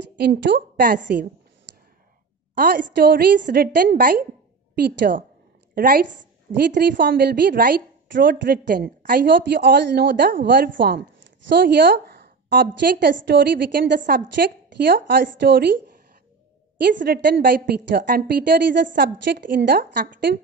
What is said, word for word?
into passive. A story is written by Peter. Writes, V three form will be write, wrote, written. I hope you all know the verb form. So here object, a story became the subject. Here a story is written by Peter, and Peter is a subject in the active